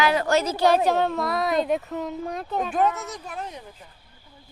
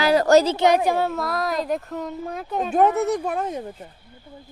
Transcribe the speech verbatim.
আর ওইদিকে আছে আমার মা, এই দেখুন।